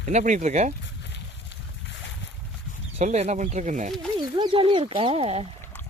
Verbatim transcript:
என்ன பண்ணிட்டு இருக்க? சொல்லு, என்ன பண்ணிட்டு இருக்குன்னு. இவ்வளோ ஜாலியாக இருக்கா?